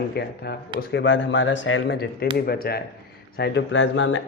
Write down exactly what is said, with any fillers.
किया था। उसके बाद हमारा सेल में जितने भी बचा है साइटोप्लाज्मा में